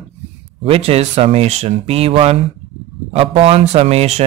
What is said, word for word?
which is summation P one upon summation